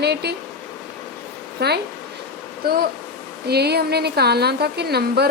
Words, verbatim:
Eighty, right. तो यही हमने निकालना था कि नंबर